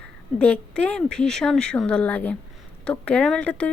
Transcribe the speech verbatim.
দেখতে ভীষণ সুন্দর লাগে। তো ক্যারামেলটা তৈরি